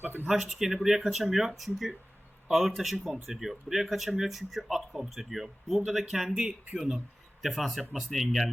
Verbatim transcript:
Bakın H dikeni buraya kaçamıyor çünkü ağır taşım kontrol ediyor. Buraya kaçamıyor çünkü at kontrol ediyor. Burada da kendi piyonu defans yapmasını engelliyor.